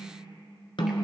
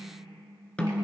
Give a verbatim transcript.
(no speech)